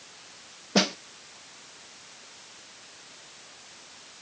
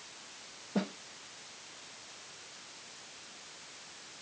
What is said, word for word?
(no speech)